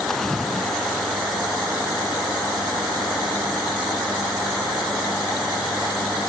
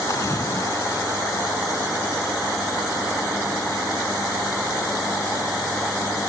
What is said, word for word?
(no speech)